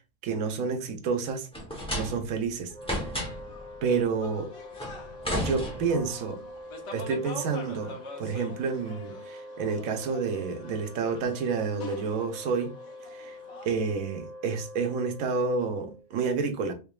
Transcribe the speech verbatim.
que no son exitosas, no son felices. Pero yo pienso, estoy pensando, por ejemplo, en, en el caso de- del estado Táchira, de donde yo soy, eh, es, es un estado muy agrícola.